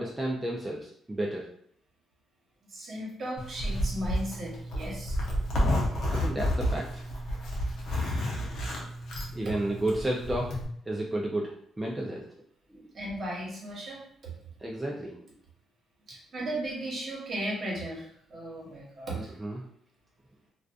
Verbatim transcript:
understand themselves better. Self talk shapes mindset, yes. I think that's the fact. Even good self talk is equal to good mental health. And vice versa. Exactly. Another big issue career pressure. Oh my god. Mhm.